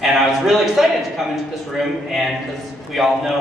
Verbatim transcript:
And I was really excited to come into this room, and because we all know